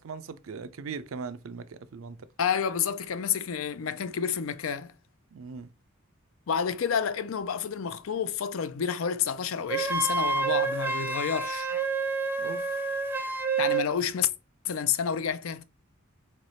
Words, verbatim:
منصب ك- كبير كمان في المكان في المنطقة. ايوه بالظبط، كان ماسك مكان كبير في المكان. امم. وبعد كده لا، ابنه بقى فضل مخطوف فتره كبيره حوالي تسعتاشر او عشرين سنه ورا بعض ما بيتغيرش. اوف. يعني ما لاقوش مثلا سنه ورجع تاني.